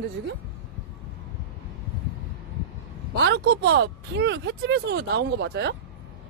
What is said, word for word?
근데 지금? 마르코 오빠 불 횟집에서 나온 거 맞아요?